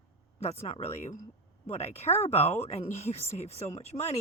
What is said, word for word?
that's not really what I care about, and you save so much money.